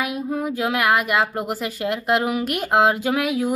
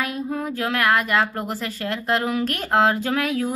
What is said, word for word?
आई हूँ जो मैं आज आप लोगों से शेयर करूंगी और जो मैं यूज